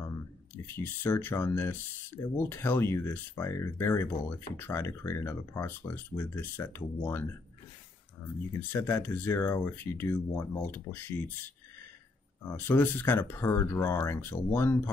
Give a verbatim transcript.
Um, if you search on this, it will tell you this variable if you try to create another parts list with this set to one. Um, you can set that to zero if you do want multiple sheets. Uh, so this is kind of per drawing. So one